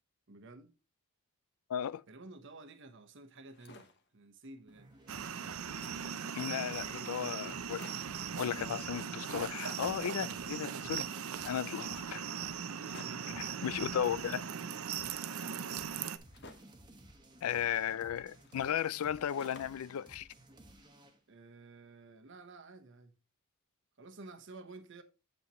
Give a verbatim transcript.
بجد. اه. تقريبا اوتاوا دي كانت عاصمة حاجة تانية، انا نسيت بجد. لا لا اللي هو ولا كانت عاصمة استراليا. اه ايه ده ايه ده سوري، انا مش اوتاوا كده. آه... نغير السؤال طيب ولا هنعمل ايه دلوقتي؟ آه... لا لا عادي عادي. خلاص انا هحسبها بوينت ليه.